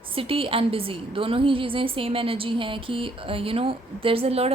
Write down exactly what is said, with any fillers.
city and busy, दोनों ही चीज़ें same energy हैं कि you know there is a lot